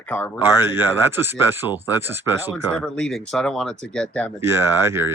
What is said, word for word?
car. All right, yeah, that's a special. Yeah, that's yeah. a special that one's car. Never leaving, so I don't want it to get damaged. Yeah, I hear you.